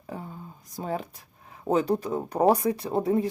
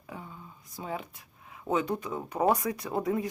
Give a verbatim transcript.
смерть. Ой, тут просить один